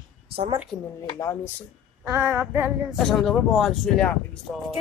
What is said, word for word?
Sta Mark nell'Amis. Ah, vabbè, adesso sono proprio sulle api, visto.